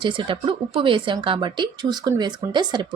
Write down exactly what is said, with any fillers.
చేసేటప్పుడు ఉప్పు వేసాం కాబట్టి చూసుకుని వేసుకుంటే సరిపోతుంది.